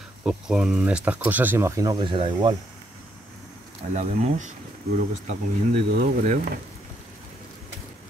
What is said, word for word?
Pues con estas cosas imagino que será igual. Ahí la vemos, yo creo que está comiendo y todo, creo.